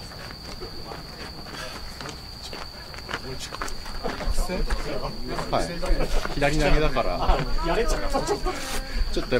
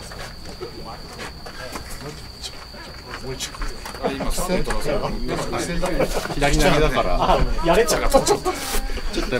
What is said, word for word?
左投げだからやれちゃったちょっとちょっと